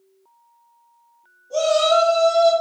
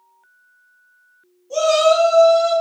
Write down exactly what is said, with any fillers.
(no speech)